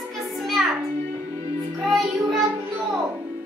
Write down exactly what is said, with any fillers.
Смят в краю родном.